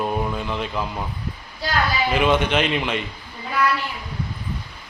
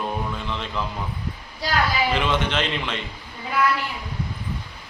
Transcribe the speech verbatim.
ਹੁਣ ਇਹਨਾਂ ਦੇ ਕੰਮ ਆ। ਮੇਰੇ ਵਾਸਤੇ ਚਾਹ ਹੀ ਨਹੀਂ ਬਣਾਈ।